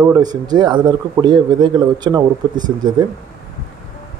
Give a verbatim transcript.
அறுவடை செஞ்சு அதில் இருக்கக்கூடிய விதைகளை வச்சு நான் உற்பத்தி செஞ்சது.